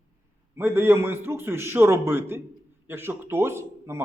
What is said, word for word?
Ми даємо інструкцію, що робити, якщо хтось намагається